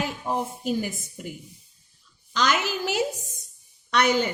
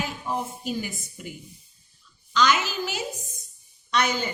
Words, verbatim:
of Innisfree. Isle means island.